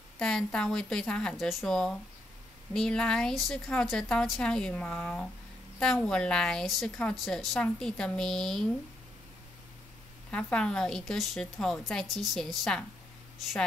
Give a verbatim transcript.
但大卫对他喊着说：“你来是靠着刀枪羽毛，但我来是靠着上帝的名。”他放了一个石头在机弦上，甩